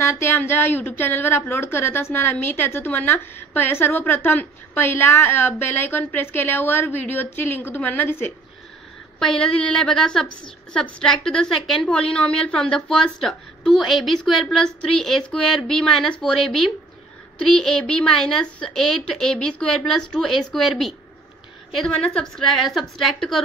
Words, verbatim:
ते आमच्या युट्यूब चॅनलवर अपलोड करत असणार आम्ही। त्याचं तुम्हाला सर्वप्रथम पहिला बेल आयकॉन प्रेस केल्यावर व्हिडिओची लिंक तुम्हाला दिसेल। पहिला दिलेला आहे बघा, subtract the second polynomial from the first, to A B square plus three A square B minus four A B, three A B minus eight A B square plus two A square बी, हे तुम्हाला subtract subtract करून